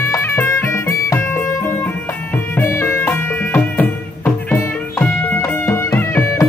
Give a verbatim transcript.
(no speech)